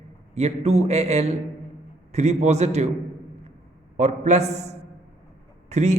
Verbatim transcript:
ये to A L three positive और plus three